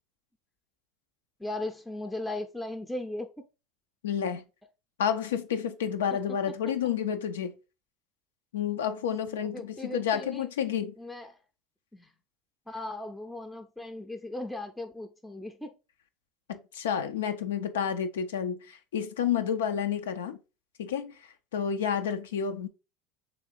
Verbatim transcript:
यार इस मुझे लाइफ लाइन चाहिए। ले, अब फिफ्टी फिफ्टी दोबारा दोबारा थोड़ी दूंगी मैं तुझे। हम्म, अब फोन फ्रेंड तो फिफ्टी किसी को फिफ्टी जाके नहीं, पूछेगी। मैं हाँ अब फोन अ फ्रेंड किसी को जाके पूछूंगी। अच्छा, मैं तुम्हें बता देती हूँ, चल। इसका मधुबाला ने करा, ठीक है? तो याद रखियो अब।